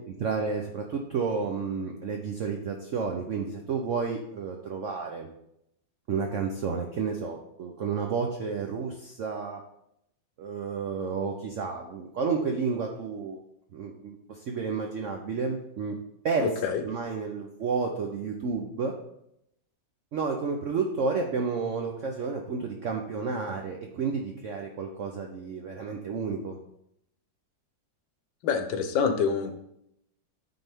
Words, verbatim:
Entrare soprattutto mh, le visualizzazioni, quindi se tu vuoi eh, trovare una canzone, che ne so, con una voce russa eh, o chissà, qualunque lingua tu mh, possibile e immaginabile, mh, persa Ok. ormai nel vuoto di YouTube, noi come produttori abbiamo l'occasione appunto di campionare e quindi di creare qualcosa di veramente unico. Beh, interessante comunque.